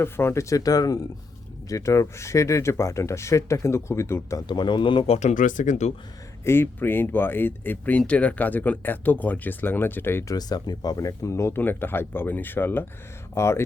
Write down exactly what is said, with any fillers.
Front স্ট্রেটার যেটার শেডের যে প্যাটার্নটা শেডটা কিন্তু খুবই দুর্দান্ত, মানে অন্য অন্য কটন ড্রেসে কিন্তু এই প্রিন্ট বা এই এই প্রিন্টের কাজে কোনো এত গর্জিয়াস লাগে না, যেটা এই ড্রেসে আপনি পাবেন। একদম নতুন একটা হাইপ পাবেন ইনশাআল্লাহ। আর